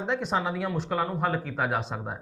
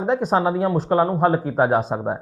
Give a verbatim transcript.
ਕਿਸਾਨਾਂ ਦੀਆਂ ਮੁਸ਼ਕਲਾਂ ਨੂੰ ਹੱਲ ਕੀਤਾ ਜਾ ਸਕਦਾ ਹੈ।